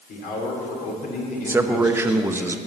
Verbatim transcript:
The hour for opening the Separation was as